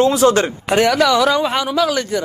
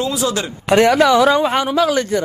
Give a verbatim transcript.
uma soo dirin. Ariyaada horaan waxaanu maqli jiray